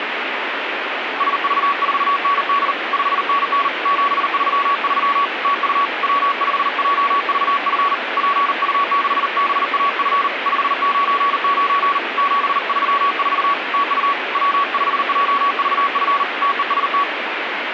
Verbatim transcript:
(no speech)